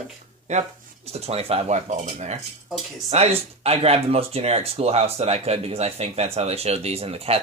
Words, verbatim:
Yep. Just a twenty-five watt bulb in there. Okay, so... I just, I grabbed the most generic schoolhouse that I could because I think that's how they showed these in the cat